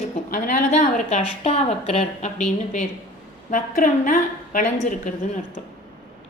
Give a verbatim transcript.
இருக்கும். அதனால தான் அவருக்கு அஷ்டாவக்ரர் அப்படின்னு பேர். வக்ரம்னா வளைஞ்சிருக்கிறதுன்னு அர்த்தம்.